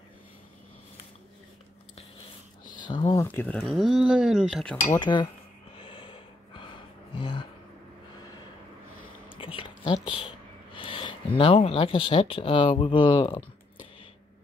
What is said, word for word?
So, give it a little touch of water. Yeah, just like that. And now, like I said, uh, we will